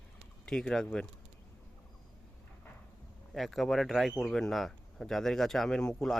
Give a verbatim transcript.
ঠিক রাখবেন, একেবারে ড্রাই করবেন না। যাদের কাছে আমের মুকুল